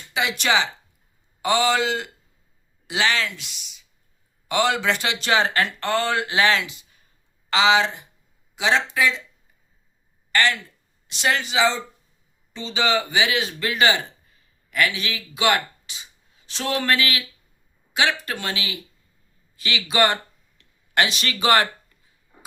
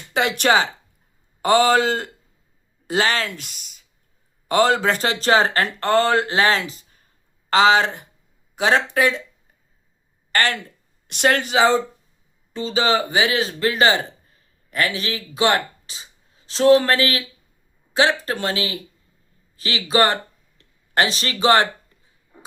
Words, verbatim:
भ्रष्टाचार, all lands, all भ्रष्टाचार and all lands are corrupted and sells out to the various builder, and he got so many corrupt money he got and she got